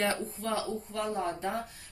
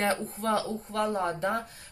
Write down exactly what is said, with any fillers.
ухвала, да,